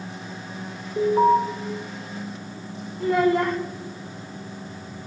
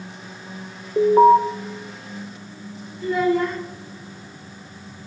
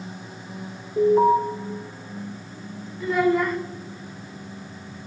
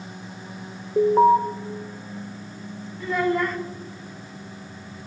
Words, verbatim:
Lelah.